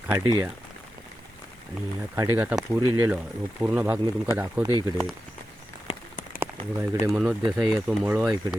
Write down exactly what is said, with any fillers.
खाटी आहे आणि ह्या खाटीक आता पूर इल्लेलो हो पूर्ण भाग मी तुमका दाखवतो इकडे बघा इकडे मनोज देसाई याचो मळो आहे इकडे